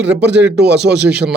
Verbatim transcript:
representative association